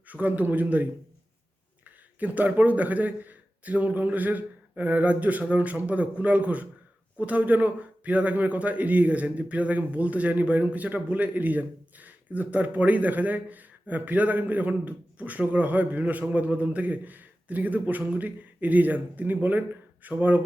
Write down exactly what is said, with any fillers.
সুকান্ত মজুমদারি। কিন্তু তারপরেও দেখা যায় তৃণমূল কংগ্রেসের রাজ্য সাধারণ সম্পাদক কুণাল ঘোষ কোথাও যেন ফিরহাদ হাকিমের কথা এড়িয়ে গেছেন, যে ফিরহাদ হাকিম বলতে চায়নি বা এরকম কিছু একটা বলে এড়িয়ে যান। কিন্তু তারপরেই দেখা যায় ফিরহাদ হাকিমকে যখন প্রশ্ন করা হয় বিভিন্ন সংবাদ মাধ্যম থেকে, তিনি কিন্তু প্রসঙ্গটি এড়িয়ে যান। তিনি বলেন সবার